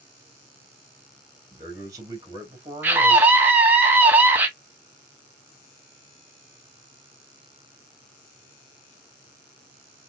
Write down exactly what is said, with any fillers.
There goes the leak right before our nose.